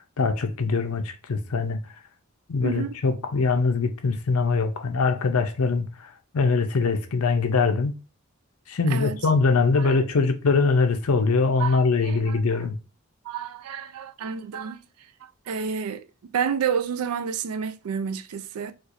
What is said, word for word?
daha çok gidiyorum açıkçası. Hani Hı böyle hı. çok yalnız gittiğim sinema yok. Hani arkadaşların önerisiyle eskiden giderdim. Şimdi de Evet. son dönemde böyle çocukların önerisi oluyor. Onlarla ilgili gidiyorum. Anladım. Ee, ben de uzun zamandır sinemaya gitmiyorum açıkçası.